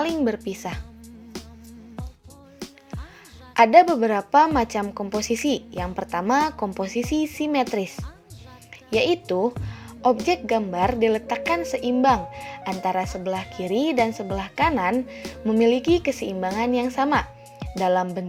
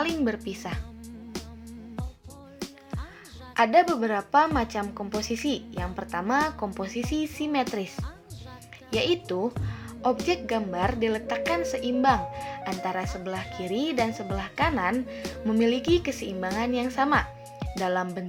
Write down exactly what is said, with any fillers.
saling berpisah. Ada beberapa macam komposisi. Yang pertama, komposisi simetris, yaitu objek gambar diletakkan seimbang antara sebelah kiri dan sebelah kanan memiliki keseimbangan yang sama dalam bentuk